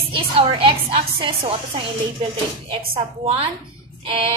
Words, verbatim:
This is our x-axis. So, ato sang i-label the x sub one. And